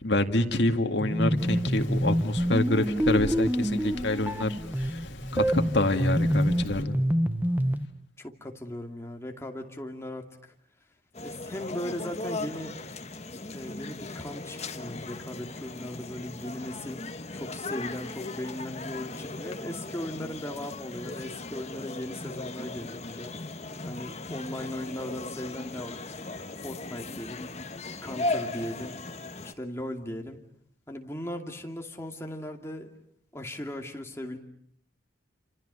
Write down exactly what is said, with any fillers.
verdiği keyif o oynarken ki o atmosfer, grafikler vesaire kesinlikle hikayeli oyunlar kat kat daha iyi ya rekabetçilerden. Çok katılıyorum ya. Rekabetçi oyunlar artık. Hem böyle zaten yeni e, yeni bir kan çıktı. Rekabetçi oyunlarda böyle yeni nesil çok sevilen, çok beğenilen bir oyun çıktı. Hep eski oyunların devamı oluyor. Eski oyunların yeni sezonlar geliyor. Yani online oyunlardan sevilen ne var? Fortnite diyelim, Counter diyelim, işte LoL diyelim. Hani bunlar dışında son senelerde aşırı aşırı sevilen